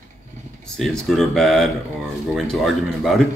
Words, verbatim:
say it's good or bad or go into argument about it.